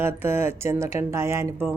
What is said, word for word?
അകത്ത് ചെന്നിട്ടുണ്ടായ അനുഭവം